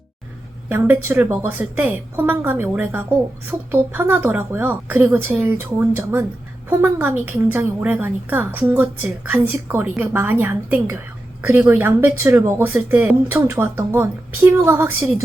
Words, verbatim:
양배추를 먹었을 때 포만감이 오래가고 속도 편하더라고요. 그리고 제일 좋은 점은 포만감이 굉장히 오래가니까 군것질, 간식거리 많이 안 땡겨요. 그리고 양배추를 먹었을 때 엄청 좋았던 건 피부가 확실히